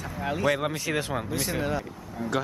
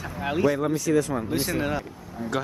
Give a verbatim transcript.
Wait, let me see this one. Let Loosen me see. it up. Go ahead.